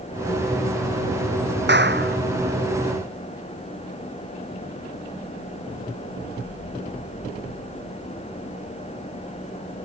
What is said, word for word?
(no speech)